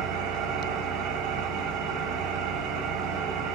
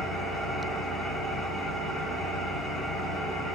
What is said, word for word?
(no speech)